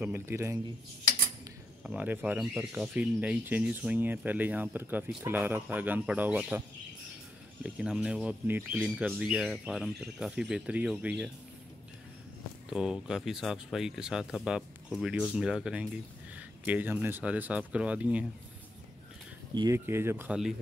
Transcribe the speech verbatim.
तो मिलती रहेंगी। हमारे फार्म पर काफ़ी नई चेंजेस हुई हैं। पहले यहाँ पर काफ़ी खिलारा था, गंद पड़ा हुआ था, लेकिन हमने वो अब नीट क्लीन कर दिया है। फार्म पर काफ़ी बेहतरी हो गई है, तो काफ़ी साफ़ सफाई के साथ अब आपको वीडियोस मिला करेंगी। केज हमने सारे साफ़ करवा दिए हैं। ये केज अब खाली है।